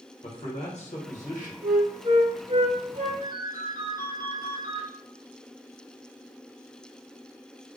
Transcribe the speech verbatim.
But for that supposition,